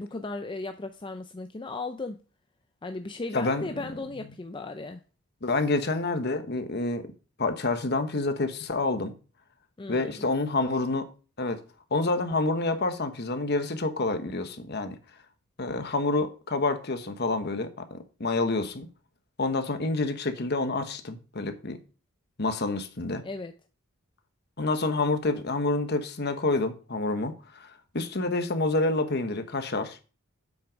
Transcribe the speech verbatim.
Bu kadar e, yaprak sarmasınınkini aldın. Hani bir şey Ya verdi ya, ben ben de onu yapayım bari. ben geçenlerde bir, e, pa- çarşıdan pizza tepsisi aldım. Ve işte Hmm. onun hamurunu, evet, onu zaten hamurunu yaparsan pizzanın gerisi çok kolay biliyorsun. Yani e, hamuru kabartıyorsun falan, böyle a- mayalıyorsun. Ondan sonra incecik şekilde onu açtım böyle bir masanın üstünde. Evet. Ondan sonra hamur tep hamurun tepsisine koydum hamurumu. Üstüne de işte mozzarella peyniri, kaşar.